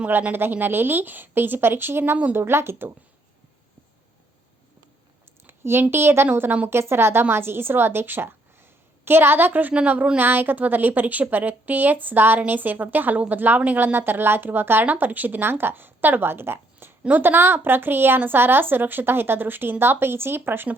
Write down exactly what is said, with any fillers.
ನಡೆದ ಹಿನ್ನೆಲೆಯಲ್ಲಿ ಪಿಜಿ ಪರೀಕ್ಷೆಯನ್ನು ಮುಂದೂಡಲಾಗಿತ್ತು. ಎನ್ಟಿಎದ ನೂತನ ಮುಖ್ಯಸ್ಥರಾದ ಮಾಜಿ ಇಸ್ರೋ ಅಧ್ಯಕ್ಷ ಕೆ ರಾಧಾಕೃಷ್ಣನ್ ಅವರು ನಾಯಕತ್ವದಲ್ಲಿ ಪರೀಕ್ಷೆ ಪ್ರಕ್ರಿಯೆ ಸುಧಾರಣೆ ಸೇರಿದಂತೆ ಹಲವು ಬದಲಾವಣೆಗಳನ್ನು ತರಲಾಗಿರುವ ಕಾರಣ ಪರೀಕ್ಷೆ ದಿನಾಂಕ ತಡವಾಗಿದೆ. ನೂತನ ಪ್ರಕ್ರಿಯೆಯ ಅನುಸಾರ ಸುರಕ್ಷತಾ ಹಿತದೃಷ್ಟಿಯಿಂದ ಪಿಜಿ ಪ್ರಶ್ನೆ